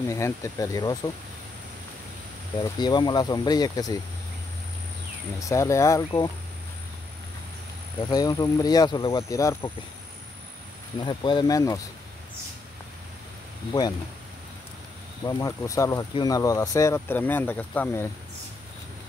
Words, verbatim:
Mi gente, peligroso, pero aquí llevamos la sombrilla, que si me sale algo, ya sea un sombrillazo le voy a tirar porque no se puede menos. Bueno, vamos a cruzarlos aquí, una lodacera tremenda que está, miren.